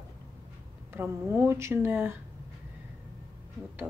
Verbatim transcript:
промоченная. Вот так